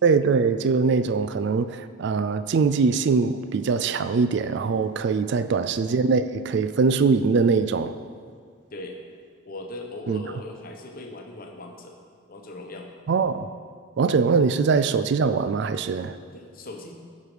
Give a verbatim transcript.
对对，就是那种可能，呃，竞技性比较强一点，然后可以在短时间内也可以分输赢的那种。嗯。哦，王者荣耀你是在手机上玩吗？还是？